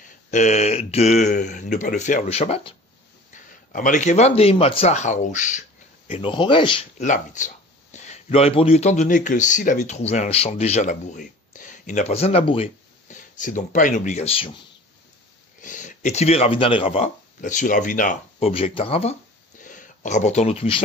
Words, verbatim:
euh, de ne pas le faire le Shabbat. Amalekevan de imatza harosh et no horesh la mitzvah. Il a répondu, étant donné que s'il avait trouvé un champ déjà labouré, il n'a pas besoin de labourer. C'est donc pas une obligation. Et Tivé Ravina les Rava, là-dessus Ravina objecte à Rava, en rapportant notre Mishnah,